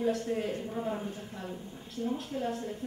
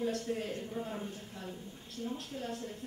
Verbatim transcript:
este programa de aprendizaje. Si vemos que la selección